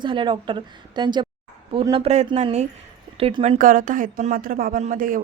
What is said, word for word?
झाले डॉक्टर त्यांच्या पूर्ण प्रयत्नांनी ट्रीटमेंट करत आहेत, पण मात्र बाबांमध्ये